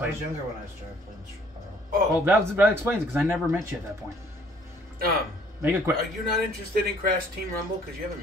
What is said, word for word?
I was younger when I started playing Spiral. Oh, well, that, was, that explains it, because I never met you at that point. Um, Make it quick. Are you not interested in Crash Team Rumble? Because you haven't